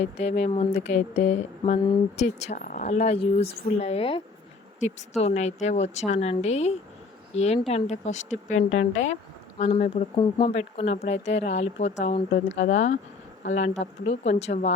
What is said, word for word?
అయితే మేము ముందుకైతే మంచి చాలా యూస్ఫుల్ అయ్యే టిప్స్తోనైతే వచ్చానండి. ఏంటంటే ఫస్ట్ టిప్ ఏంటంటే, మనం ఇప్పుడు కుంకుమ పెట్టుకున్నప్పుడు అయితే రాలిపోతూ ఉంటుంది కదా, అలాంటప్పుడు కొంచెం